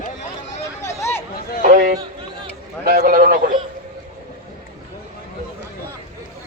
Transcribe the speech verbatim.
ওই নাই বলা রওনা করে